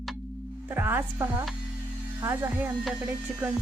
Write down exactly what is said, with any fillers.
तर आज पहा, आज आहे आमच्याकडे चिकन